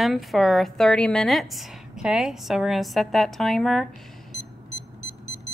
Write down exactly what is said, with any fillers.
For thirty minutes. Okay, so we're going to set that timer.